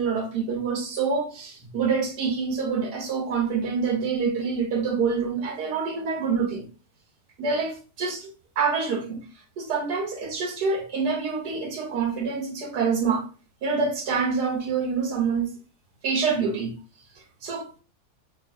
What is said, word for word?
a lot of people who are so good at speaking, so good, so confident that they literally lit up the whole room, and they're not even that good looking. They're like just average looking. So sometimes it's just your inner beauty, it's your confidence, it's your charisma, you know, that stands out your, you know, someone's facial beauty. So